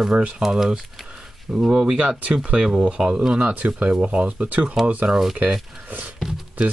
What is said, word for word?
reverse holos. Well, we got two playable holos. Well, not two playable holos, but two holos that are okay. This